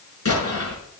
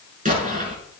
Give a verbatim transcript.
(no speech)